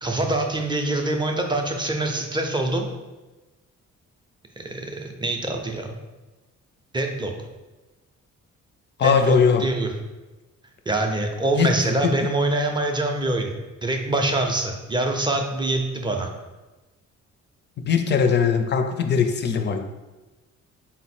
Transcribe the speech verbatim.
kafa dağıtayım diye girdiğim oyunda daha çok sinir stres oldum. Ee, neydi adı ya? Deadlock. Aa, yo, yo. Yani o mesela benim oynayamayacağım bir oyun. Direkt baş ağrısı. Yarım saat bir yetti bana. Bir kere denedim kanka, bir direkt sildim oyunu.